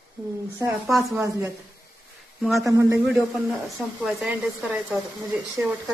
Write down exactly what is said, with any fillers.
पाच वाजल्यात. मग आता म्हणलं व्हिडिओ पण संपवायचा, एंडच करायचा होता, म्हणजे शेवट